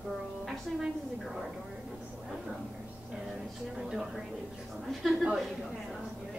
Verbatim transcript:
girl. Actually, mine is a girl. Our daughter is oh. And she has a little braid. Oh, you don't. Okay.